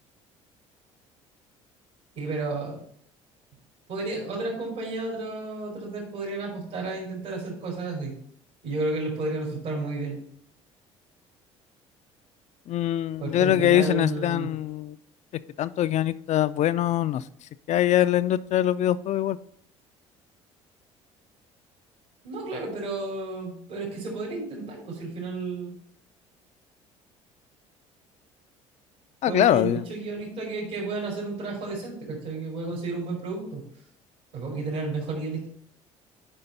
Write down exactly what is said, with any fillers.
Y pero podría, otras compañías, otros, otros devs podrían apostar a intentar hacer cosas así. Y yo creo que les podría resultar muy bien. Mm, yo Porque al creo que ahí se final, necesitan, es que tantos guionistas buenos, no sé si es que hay en la industria de los videojuegos igual. no, claro, pero, pero es que se podría intentar, pues si al final Ah, hay, hay claro, eh, muchos guionistas que, que pueden hacer un trabajo decente, ¿cachai? Que pueden conseguir un buen producto y tener el mejor guionista.